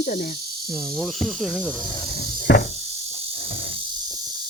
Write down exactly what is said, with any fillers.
전에. 응, 원래 술술 한 거다.